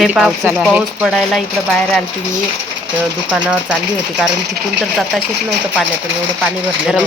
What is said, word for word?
पाऊस पाऊस पडायला इकडं बाहेर आलती मी दुकानावर चालली होती, कारण तिथून तर जाताच येत नव्हतं पाण्यातून, एवढं पाणी भरलेलं